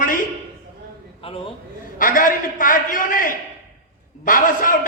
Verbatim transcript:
hello, अगर इन पार्टियों ने बाबा साहब